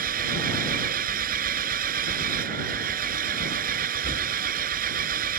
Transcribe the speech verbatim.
(no speech)